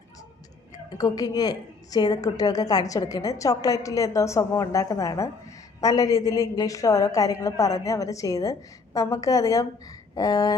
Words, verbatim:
Cooking ചെയ്ത് കുട്ടികൾക്ക് കാണിച്ചു കൊടുക്കുന്നത്. ചോക്ലേറ്റിൽ എന്തോ സംഭവം ഉണ്ടാക്കുന്നതാണ്. നല്ല രീതിയിൽ ഇംഗ്ലീഷിൽ ഓരോ കാര്യങ്ങൾ പറഞ്ഞ് അവർ ചെയ്ത് നമുക്ക് അധികം